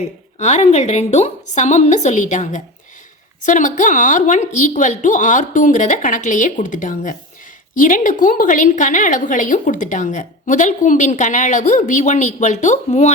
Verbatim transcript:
ஆரங்கள் ரெண்டும் சமம்னு சொல்லிட்டாங்க. ஸோ நமக்கு R one equal to R டூங்கிறத கணக்கிலேயே கொடுத்துட்டாங்க. இரண்டு கூம்புகளின் கன அளவுகளையும் கொடுத்துட்டாங்க. முதல் கூம்பின் கன அளவு வி ஒன் ஈக்குவல் டு மூவாயிரம்